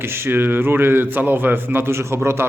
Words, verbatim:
jakieś rury calowe na dużych obrotach